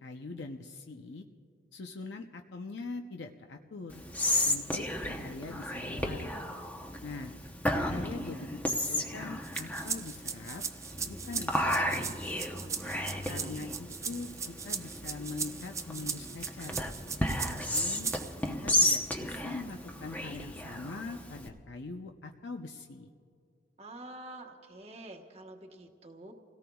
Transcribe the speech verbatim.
kayu dan besi, susunan atomnya tidak teratur, sehingga Student cahaya bisa lewat. radio Nah, cahaya coming dari soon. foton asal diserap bukan Are dipancarkan. you Karena ready? itu kita bisa melihat menembus kaca. The Namun, best in kita tidak bisa student melakukan hal yang radio. sama pada kayu atau besi. Ah, oke. Kalau begitu,